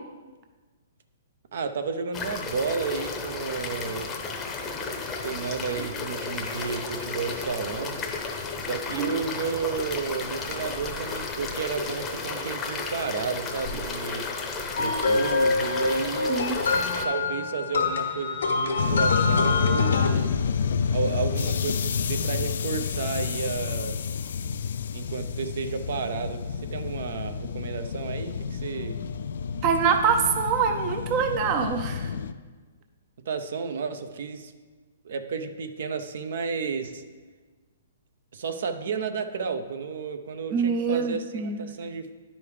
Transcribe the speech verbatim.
Ah, eu tava jogando uma bola aí com o Nova aí, que eu não falando. Só que o meu treinador também foi que era mais um pouquinho parado, sabe? E talvez fazer alguma coisa de musculação, alguma coisa que você pra reforçar aí a... enquanto você esteja parado. Você tem alguma recomendação aí? O que você... Faz natação, é muito legal. Natação, nossa, eu fiz época de pequeno assim, mas só sabia nadar crawl. Quando, quando eu tinha que fazer assim, natação de